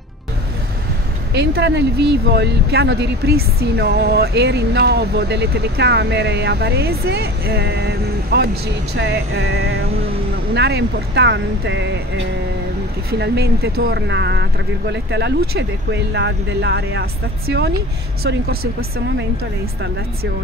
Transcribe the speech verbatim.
Entra nel vivo il piano di ripristino e rinnovo delle telecamere a Varese. Eh, oggi c'è eh, un, un'area importante eh, che finalmente torna tra virgolette alla luce ed è quella dell'area stazioni. Sono in corso in questo momento le installazioni